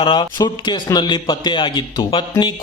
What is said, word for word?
Suitcase ನಲ್ಲಿ ಪತ್ತೆಯಾಗಿತ್ತು. ಪತ್ನಿ